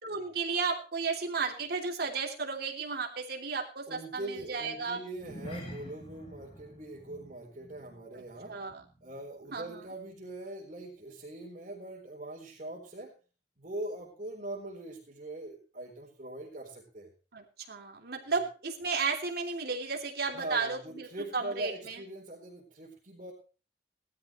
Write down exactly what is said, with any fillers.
तो उनके लिए आप कोई ऐसी मार्केट है जो सजेस्ट करोगे कि वहाँ पे से भी आपको सस्ता उनके मिल लिए उनके जाएगा? लिए है बोलोरो मार्केट भी एक और मार्केट है हमारे यहाँ। अच्छा। अ, हाँ, उधर हाँ। का भी जो है लाइक सेम है बट वहाँ जो शॉप्स है, वो आपको नॉर्मल रेट्स पे जो है आइटम्स प्रोवाइड कर सकते हैं। अच्छा, मतलब इसमें ऐसे में नहीं मिलेगी जैसे कि आप बता हाँ, रहे हो कि जो बिल्कुल थ्रिफ्ट कम वाला रेट में। एक्सपीरियंस अगर थ्रिफ्ट की बात